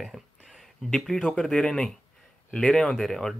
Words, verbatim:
हैं, डिप्लीट होकर दे रहे नहीं, ले रहे हैं और दे रहे हैं। और